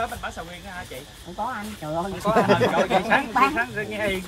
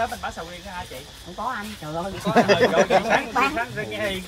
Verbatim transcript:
Bánh bán sầu riêng đó hả chị? Không có anh, trời ơi. Trời ơi, chị sáng, chị sáng nghe hiền.